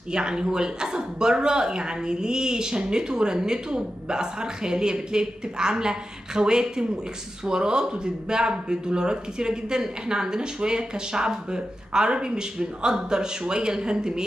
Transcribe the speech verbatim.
يعني هو للاسف بره يعني ليه شنته ورنته باسعار خياليه، بتلاقي بتبقى عامله خواتم واكسسوارات وتتباع بدولارات كتيره جدا. احنا عندنا شويه كشعب عربي مش بنقدر شويه الهاند ميد